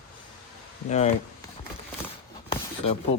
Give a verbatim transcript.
All right. So pull